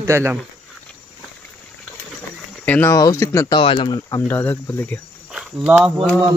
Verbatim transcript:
त्याला एना उचित न तवाला आमदा बले